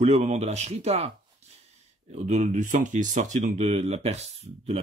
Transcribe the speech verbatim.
brûlé au moment de la shrita, de, du sang qui est sorti donc de la, pers, de la